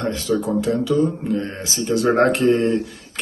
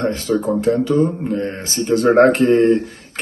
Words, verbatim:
Estoy contento. Eh, sí que es verdad que